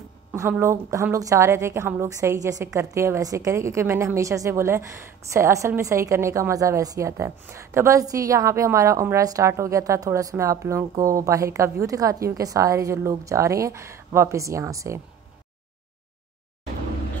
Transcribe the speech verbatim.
हम लोग हम लोग चाह रहे थे कि हम लोग सही जैसे करते हैं वैसे करें, क्योंकि मैंने हमेशा से बोला है असल में सही करने का मज़ा वैसे ही आता है। तो बस जी यहाँ पे हमारा उम्रा स्टार्ट हो गया था। थोड़ा सा मैं आप लोगों को बाहर का व्यू दिखाती हूँ कि सारे जो लोग जा रहे हैं वापस यहाँ से।